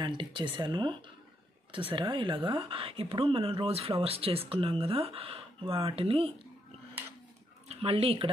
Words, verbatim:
అంటించేసాను చూసారా ఇలాగా. ఇప్పుడు మనం రోజ్ ఫ్లవర్స్ చేసుకున్నాం కదా వాటిని మళ్ళీ ఇక్కడ